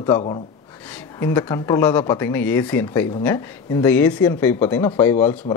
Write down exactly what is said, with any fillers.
தாகணும். இந்த கண்ட்ரோலர் தான் பார்த்தீங்கன்னா ஏசிஎன் ஃபைவ்ங்க. இந்த ஏசிஎன் ஃபைவ் பார்த்தீங்கன்னா ஃபைவ் வால்ஸ்